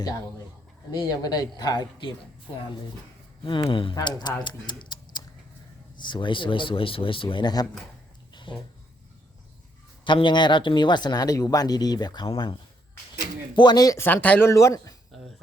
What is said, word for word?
จังเลยอันนี้ยังไม่ได้ถ่ายเก็บงานเลยอืมช่างทาสีสวยสวยสวยสวยสวยนะครับทำยังไงเราจะมีวาสนาได้อยู่บ้านดีๆแบบเขามั่งพวกนี้สารไทยล้วนๆ